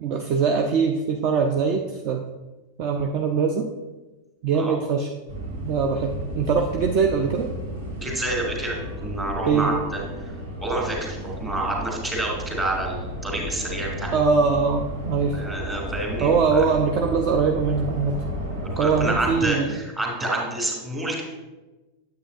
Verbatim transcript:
في زي في في فرع في زايد في, في أمريكانا بلازا، جامد اه. فشخ. ده بحبه. أنت رحت جيت زايد قبل كده؟ جيت زي قبل كده، كنا رحنا فين؟ عند، والله ما فاكر، رحنا قعدنا في تشيل اوت كده على الطريق السريع بتاعهم. آه عارف. آه، فاهمني. هو هو أمريكانا بلازا قريبة منها عامة. كنا هو كنا هناك عند في. عند عند اسم مول